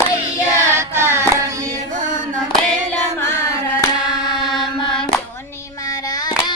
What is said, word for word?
કૈયા તારણે one વેલા મારા રામ જોની મારા